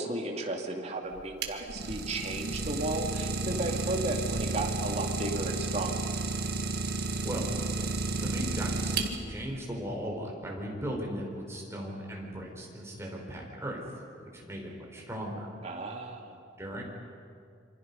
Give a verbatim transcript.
really interested in how the magnetic speed changed the wall, since I've heard that when it got a lot bigger and stronger. Well, the magnetic speed changed the wall a lot by rebuilding it with stone and bricks instead of packed earth, which made it much stronger. Ah. During